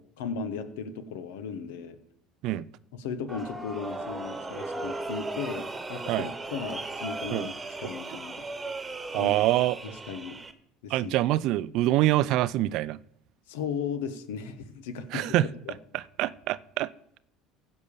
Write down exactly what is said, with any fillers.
看板でやってるところがあるんで、うん、そういうところにちょっとお客さんがついて、はい、ああ、あ、じゃあまずうどん屋を探すみたいな。そうですね、時間